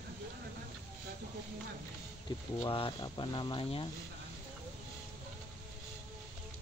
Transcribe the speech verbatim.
dibuat apa namanya